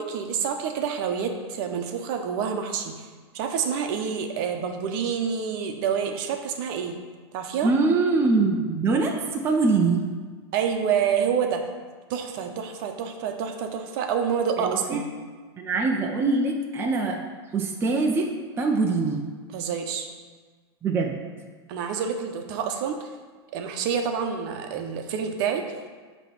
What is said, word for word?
اوكي لسه واكله كده حلويات منفوخه جواها محشي. مش عارفه اسمها ايه، آه، بامبوليني دواء، مش فاكره اسمها ايه. تعرفيها؟ مم. دوناتس وباموليني. ايوه هو ده. تحفه تحفه تحفه تحفه تحفه، اول مره ادوقها اصلا. اساسا انا عايزه اقول لك انا استاذه بامبوليني متهزريش. بجد. انا عايزه اقول لك انت قلتها اصلا محشيه طبعا. الفيلم بتاعي